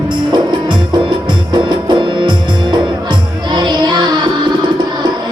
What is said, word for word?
(no speech)